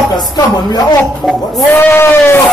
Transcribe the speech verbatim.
Come on, we are up. Whoa!